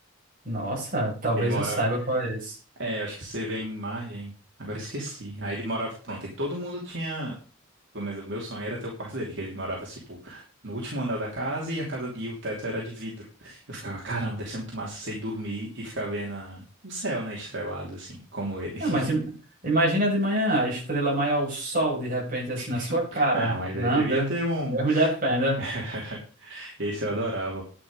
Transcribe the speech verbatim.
Nossa, Ele talvez eu mora. saiba qual é esse. É, acho que você vê em imagem. Agora esqueci. Aí ele morava. Pronto, e todo mundo tinha. Pelo menos o meu sonho era ter o quarto dele, que ele morava, tipo, no último andar da casa e a casa e o teto era de vidro. Eu ficava, caramba, deve ser muito massa você ir dormir e ficar vendo a- o céu, né, estrelado, assim, como ele. Não, mas im- imagina de manhã, a estrela maior, o sol, de repente, assim, na sua Ah, cara. mas aí Não, devia Deus, ter um. Deus me defenda. Esse eu adorava.